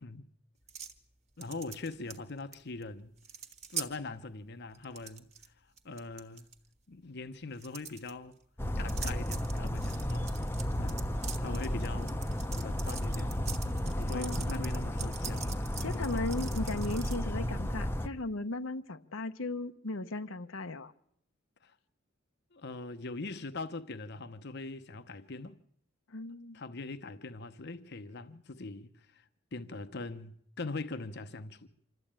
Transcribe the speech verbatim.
嗯，然后我确实也发现到 T 人，至少在男生里面啊，他们呃年轻的时候会比较尴尬一点，他们讲，他们会比较冷淡一点，不会不太会那么好讲。像他们你讲年轻时候会尴尬，像他们慢慢长大就没有这样尴尬了。呃，有意识到这点的，他们就会想要改变咯。嗯，他不愿意改变的话是，哎，可以让自己变得更更会跟人家相处。